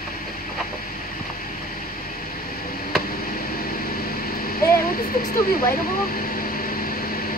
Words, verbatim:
Hey, would this thing still be lightable?